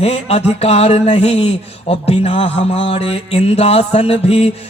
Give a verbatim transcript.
है अधिकार नहीं और बिना हमारे इंद्रासन भी